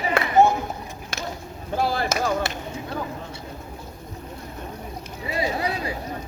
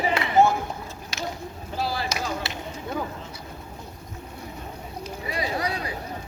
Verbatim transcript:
Bravo, bravo, bravo.